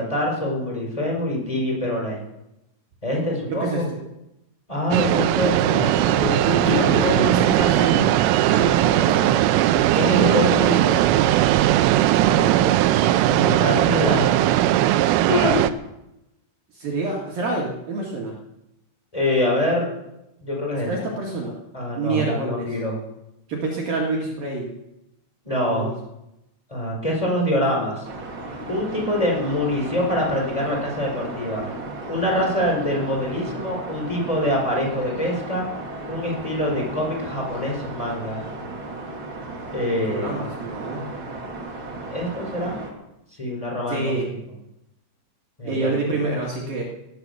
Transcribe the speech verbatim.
tarso, humerifémur y tibia y peroné. Este supongo. ¿Qué es este? Ah, ¿Sería? ¿Será él? Él me suena. Eh, a ver, yo creo que es esta persona. Ah, no, Miércoles. No, yo pensé que era Luis Frey. No. Uh, ¿Qué son los dioramas? Un tipo de munición para practicar la caza deportiva. Una raza del modelismo, un tipo de aparejo de pesca, un estilo de cómic japonés manga. Eh, ¿Esto será? Sí, una rama. Sí. Y yo le di primero, así que